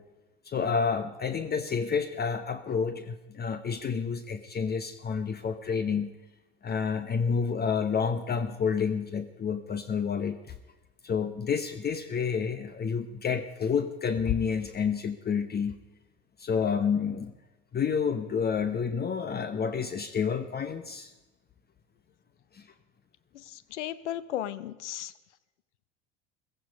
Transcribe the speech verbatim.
So uh, I think the safest uh, approach uh, is to use exchanges only for trading uh, and move uh, long-term holdings like to a personal wallet. So this this way uh, you get both convenience and security. So um, do you do, uh, do you know uh, what is stable coins? Stable coins.